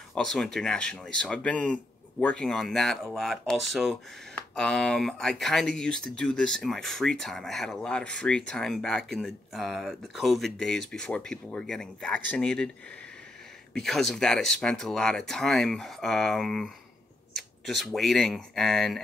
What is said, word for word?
also internationally. So I've been working on that a lot. Also, um, I kind of used to do this in my free time. I had a lot of free time back in the uh, the COVID days before people were getting vaccinated. Because of that, I spent a lot of time um, just waiting and